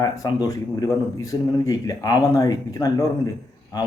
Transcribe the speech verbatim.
സന്തോഷിക്കും. ഇവർ പറഞ്ഞു ഈ സിനിമ വിജയിക്കില്ല. ആ വന്നാഴി എനിക്ക് നല്ല ഓർമ്മയുണ്ട്. ആ